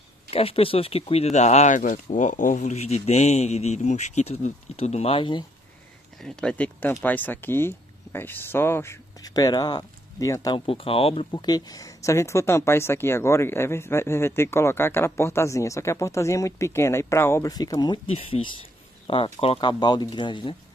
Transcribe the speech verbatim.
Aquelas pessoas que cuidam da água, óvulos de dengue, de mosquito e tudo mais, né? A gente vai ter que tampar isso aqui, mas só esperar adiantar um pouco a obra, porque se a gente for tampar isso aqui agora, vai, vai, vai ter que colocar aquela portazinha. Só que a portazinha é muito pequena, aí para a obra fica muito difícil para colocar balde grande, né?